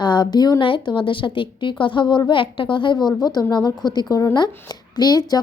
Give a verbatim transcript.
View নাই, তোমাদের সাথে একটুই কথা বলবো, একটা কথাই বলবো, তোমরা আমার ক্ষতি করো না প্লিজ।